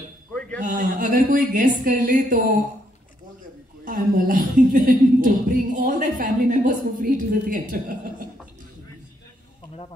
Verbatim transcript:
Uh, अगर कोई guess कर ले तो I am allowing them to bring all their family members for free to the theatre.